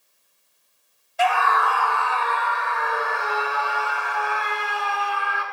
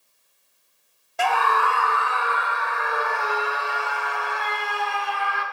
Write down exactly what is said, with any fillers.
(no speech)